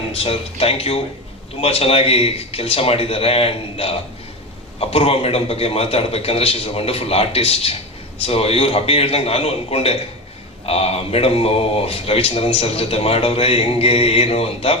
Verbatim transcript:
Sir thank you, ತುಂಬ ಚೆನ್ನಾಗಿ ಕೆಲಸ ಮಾಡಿದ್ದಾರೆ. ಆ್ಯಂಡ್ ಅಪೂರ್ವ ಮೇಡಮ್ ಬಗ್ಗೆ ಮಾತಾಡ್ಬೇಕಂದ್ರೆ she is a wonderful artist. So ಇವ್ರು ಹಬ್ಬಿ ಹೇಳ್ದಂಗೆ ನಾನು ಅಂದ್ಕೊಂಡೆ ಮೇಡಮ್ ರವಿಚಂದ್ರನ್ ಸರ್ ಜೊತೆ ಮಾಡೋರೆ ಹೆಂಗೆ ಏನು ಅಂತ.